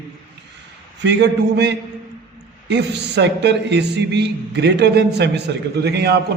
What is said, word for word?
figure to में if sector A C be greater than semi circle, तो देखें यहाँ आपको